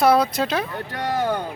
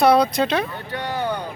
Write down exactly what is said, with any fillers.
তা হচ্ছে এটা?